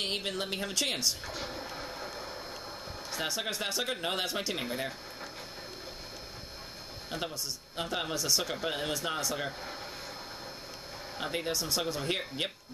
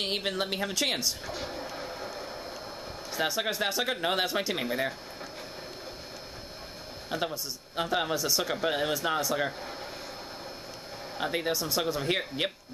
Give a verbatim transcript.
even let me have a chance. Is that sucker? Is that sucker? No, that's my teammate right there. I thought it was a, I thought it was a sucker, but it was not a sucker. I think there's some suckers over here. Yep.